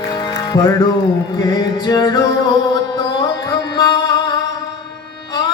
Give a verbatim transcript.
પડો કે ચડો